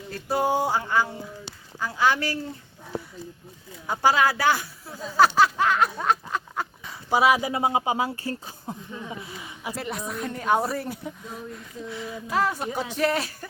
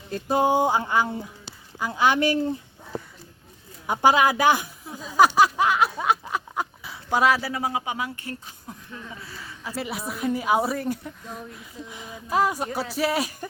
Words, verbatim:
Ito ang ang ang aming ah, parada. Parada ng mga pamangking ko. At sila sa ni Auring. Ah, sa kotse.